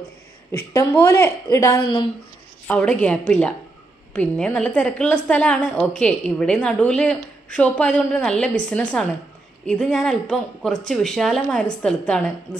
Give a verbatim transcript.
ഇഷ്ടം പോലെ ഇടാനൊന്നും അവിടെ ഗ്യാപ്പില്ല. പിന്നെ നല്ല തിരക്കുള്ള സ്ഥലമാണ്. ഓക്കെ, ഇവിടെ നടുവിൽ ഷോപ്പായതുകൊണ്ട് നല്ല ബിസിനസ്സാണ്. ഇത് ഞാൻ അല്പം കുറച്ച് വിശാലമായൊരു സ്ഥലത്താണ് ഇത്